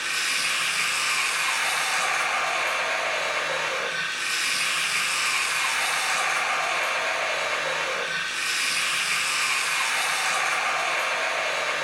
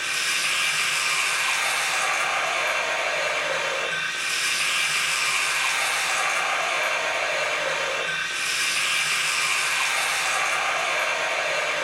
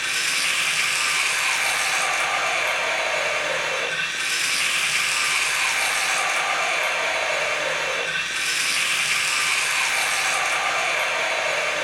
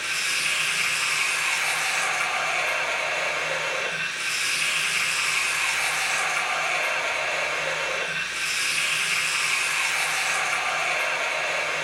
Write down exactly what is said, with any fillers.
(no speech)